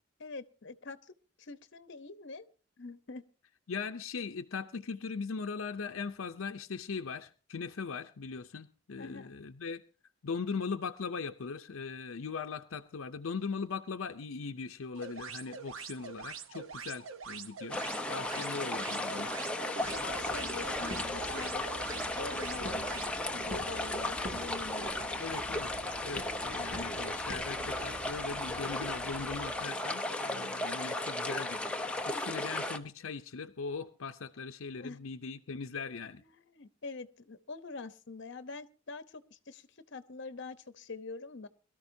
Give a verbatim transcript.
Evet, e, tatlı kültüründe iyi mi? Yani şey e, tatlı kültürü bizim oralarda en fazla işte şey var. Künefe var biliyorsun. Ee, Aha. ve dondurmalı baklava yapılır. Ee, yuvarlak tatlı vardır. Dondurmalı baklava iyi, iyi bir şey olabilir. Hani opsiyon olarak. Çok güzel e, gidiyor. Tavsiye ederim yani. Evet, evet. Evet, kesinlikle. Şerbetli tatlı ve bir üzerine biraz dondurma atarsan e, yemekte güzel gider. Üstüne de en son bir çay içilir. Oh, bağırsakları şeyleri mideyi temizler yani. Evet, olur aslında ya. Ben daha çok işte sütlü tatlıları daha çok seviyorum da.